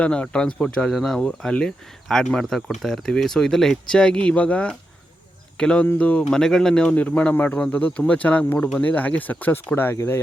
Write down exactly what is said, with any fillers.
Transport ಚಾರ್ಜನ್ನು ನಾವು ಅಲ್ಲಿ add ಮಾಡ್ತಾ ಕೊಡ್ತಾ ಇರ್ತೀವಿ. ಸೊ ಇದೆಲ್ಲ ಹೆಚ್ಚಾಗಿ ಇವಾಗ ಕೆಲವೊಂದು ಮನೆಗಳನ್ನ ನಾವು ನಿರ್ಮಾಣ ಮಾಡಿರುವಂಥದ್ದು ತುಂಬ ಚೆನ್ನಾಗಿ ಮೂಡಿ ಬಂದಿದೆ, ಹಾಗೆ ಸಕ್ಸಸ್ ಕೂಡ ಆಗಿದೆ.